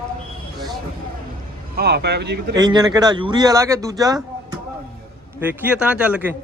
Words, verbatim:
ਹਾਂ ਪੈਪ ਜੀ ਕਿੱਧਰ ਇੰਜਨ ਕਿਹੜਾ ਯੂਰੀ ਵਾਲਾ ਕਿ ਦੂਜਾ ਵੇਖੀਏ ਤਾਂ ਚੱਲ ਕੇ